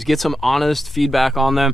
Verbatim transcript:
get some honest feedback on them.